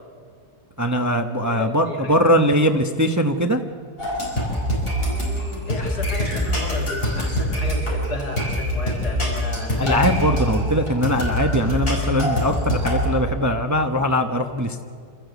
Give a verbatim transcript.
انا بر- بره اللي هي بلاي ستيشن وكده. ايه احسن حاجه بتعملها بره البيت؟ احسن حاجه بتحبها، احسن هوايه بتعملها؟ العاب برضه، انا قلت لك ان انا العاب، يعني انا مثلا من اكتر الحاجات اللي انا بحب العبها اروح العب اروح بلاي ستيشن.